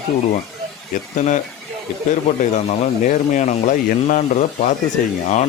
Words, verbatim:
விடுவேன். எத்தனை எப்பேற்பட்ட இதாக இருந்தாலும் நேர்மையானவங்களா என்னான்றதை பார்த்து செய்யுங்க. ஆண்